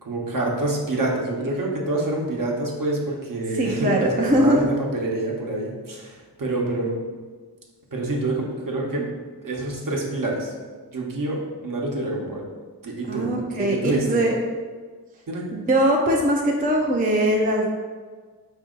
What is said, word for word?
Como cartas piratas. Yo, yo creo que todas fueron piratas, pues, porque Sí, claro. las compraban en una papelería por ahí. Pero, pero, pero sí, tuve como- creo que esos tres pilares. Yu-Gi-Oh!, Naruto y Dragon Ball. ¿Y, y tú? Ah, ok. ¿Qué, qué Y tuviste? de, Dime. yo, pues más que todo jugué las